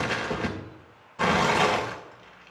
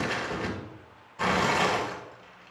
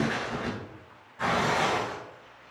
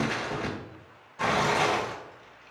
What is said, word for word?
(no speech)